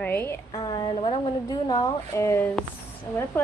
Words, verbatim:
Alright, and what I'm going to do now is I'm going to put